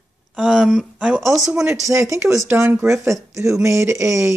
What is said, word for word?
Um, I also wanted to say, I think it was Don Griffith who made a